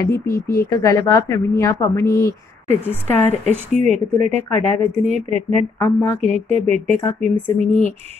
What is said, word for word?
ඇදි පීපී එක ගලවා පැමිණියා පමණි. රෙජිස්ට්‍රාර් එච් ඩී එකතුලට කඩා වැදුනේ ප්‍රෙග්නන්ට් අම්මා කෙනෙක්ට බෙඩ් එකක් විමසමිනි.